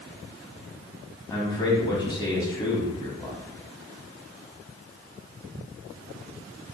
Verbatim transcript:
I'm afraid what you say is true, he replied.